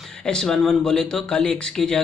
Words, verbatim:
S one one बोले तो कल एक्स की जगह